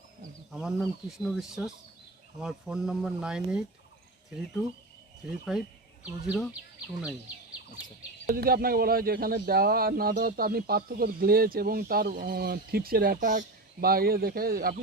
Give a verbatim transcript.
আমার নাম কৃষ্ণ বিশ্বাস। আমার ফোন নম্বর nine eight three two three five two zero two nine. আচ্ছা, যদি আপনাকে বলা হয় যে এখানে দেওয়া আর না দেওয়া, তো আপনি পার্থক্য গ্লেজ এবং তার থিপসের অ্যাটাক বা ইয়ে দেখে আপনি